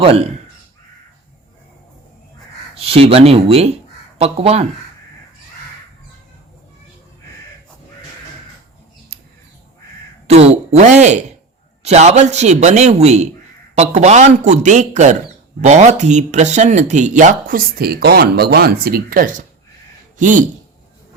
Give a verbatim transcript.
Apple से बने हुए पकवान। तो वह चावल से बने हुए पकवान को देखकर बहुत ही प्रसन्न थे या खुश थे। कौन? भगवान श्री कृष्ण ही